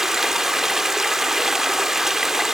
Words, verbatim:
(no speech)